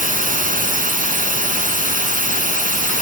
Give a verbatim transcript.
(no speech)